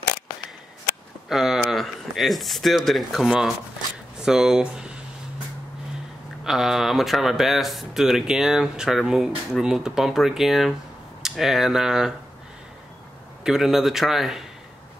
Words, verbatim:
uh, it still didn't come off. So uh, I'm gonna try my best, do it again, try to remove, remove the bumper again, and uh, give it another try.